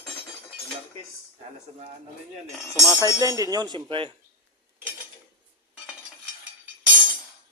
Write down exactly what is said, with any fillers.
Martis, halos na ano rin yan eh. So mga sideline din yun, siyempre.